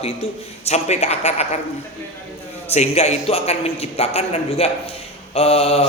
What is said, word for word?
itu sampai ke akar-akarnya, sehingga itu akan menciptakan dan juga uh,